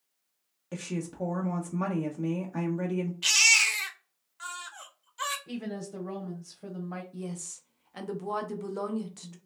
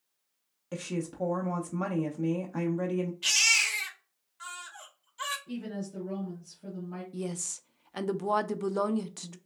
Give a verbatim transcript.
If she is poor and wants money of me, I am ready and... Even as the Romans for the might. Yes, and the Bois de Boulogne to